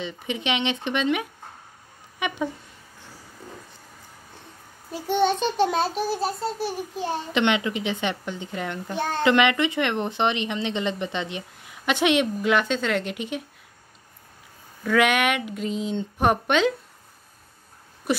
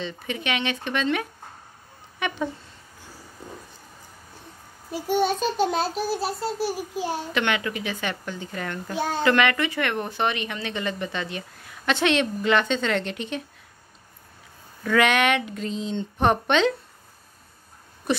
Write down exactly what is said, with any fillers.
फिर क्या आएगा इसके बाद में? एप्पल। ऐसे टमाटो के जैसा क्यों दिख रहा है? टमाटो के जैसा एप्पल दिख रहा है उनका। टमाटो जो है वो, सॉरी हमने गलत बता दिया। अच्छा ये ग्लासेस रह गए, ठीक है। रेड, ग्रीन, पर्पल, कुछ